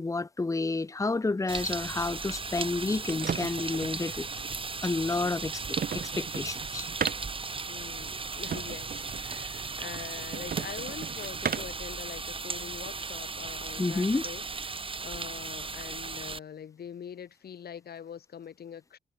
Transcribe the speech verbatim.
What to eat, how to dress, or how to spend weekends can be loaded with a lot of expe- expectations. Mm, yes. Uh, like I once wanted to attend a, like a coding workshop uh, on Mm-hmm. Saturday, uh, and uh, like they made it feel like I was committing a crime.